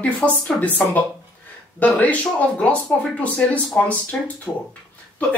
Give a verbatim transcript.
thirty-first December, the ratio of gross profit to sale is constant throughout. तो